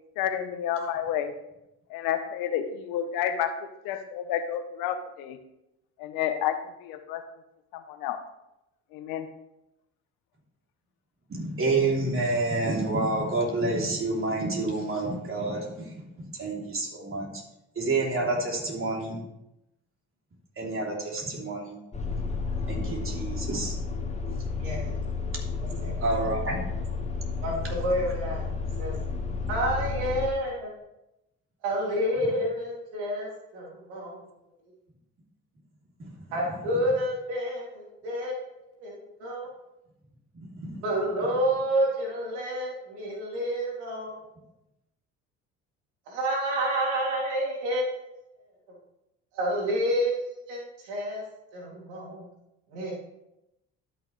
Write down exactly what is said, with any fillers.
starting me on my way. And I pray that He will guide my footsteps as I go throughout the day, and that I can be a blessing to someone else. Amen. Amen. Wow, God bless you, mighty woman of God. Thank you so much. Is there any other testimony? Any other testimony? Thank you, Jesus. Yes. Okay. All right. Pastor William says, I am a living testimony. I could have been dead and gone, but Lord, you let me live on. I am a living testimony.